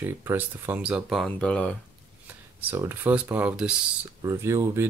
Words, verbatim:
press the thumbs up button below. So the first part of this review will be